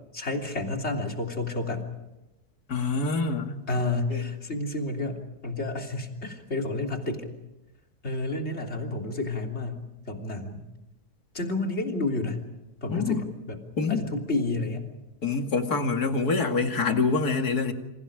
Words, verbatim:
ใช้แขนสั้นๆอ่ะชกชกชกกันอ่าอ่าโอเคซึ่งซึ่งมันก็มันก็เป็นของเล่นพลาสติกอะเออเรื่องนี้แหละทำให้ผมรู้สึกไฮป์มากกับหนังจนทุกวันนี้ก็ยังดูอยู่นะผมอ๋อรู้สึกแบบผมอาจจะทุกปีอะไรเงี้ยผมผมฟังแบบนี้ผมก็อยากไปหาดูบ้างเลยนะในเรื่องนี้